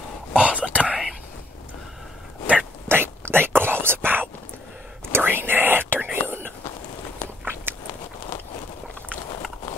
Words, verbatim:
all the time. They're, they they close about three in the afternoon.